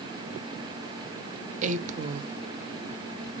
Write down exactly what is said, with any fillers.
April